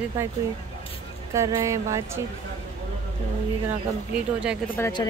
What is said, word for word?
भाई कोई कर रहे हैं बातचीत, तो ये कंप्लीट हो जाएगा तो पता चले।